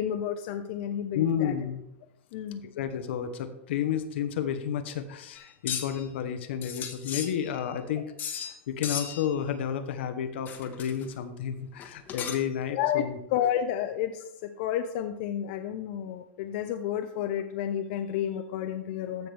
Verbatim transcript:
About something and he built that. Mm, Hmm. exactly. So it's a dream is dreams are very much uh, important for each and every person. Maybe uh, I think you can also uh, develop a habit of uh, dreaming something every night. Yeah, it's So called uh, it's called something. I don't know. There's a word for it when you can dream according to your own